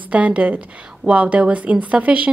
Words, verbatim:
standard, while there was insufficient